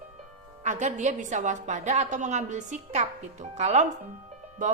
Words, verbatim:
agar dia bisa waspada atau mengambil sikap gitu. Kalau